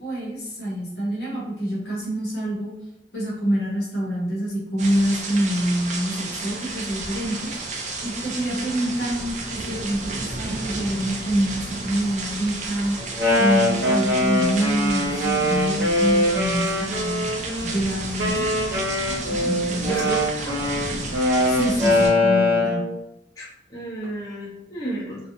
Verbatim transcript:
Pues ahí está el dilema, porque yo casi no salgo pues a comer a restaurantes así comidas como más exóticas o diferentes. Y te quería preguntar si de pronto tú sabes de alguna comida así como rica que me puedas recomendar, así que yo pueda como comenzar diariamente. Sí, sí, sí, como local. Mm, hmm.